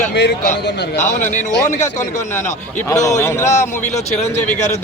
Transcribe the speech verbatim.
మీరు కొనుక్కున్నారు? అవును, నేను ఓన్ గా కొనుక్కున్నాను. ఇప్పుడు ఇంద్రా మూవీలో చిరంజీవి గారు